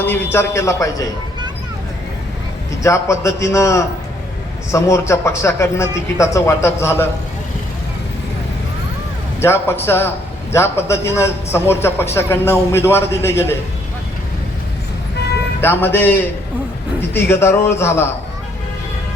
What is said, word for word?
विचार केला पाहिजे की ज्या पद्धतीनं समोरच्या पक्षाकडनं तिकिटाचं वाटप झालं, ज्या पक्षा ज्या पद्धतीनं समोरच्या पक्षाकडनं उमेदवार दिले गेले, त्यामध्ये किती गदारोळ झाला,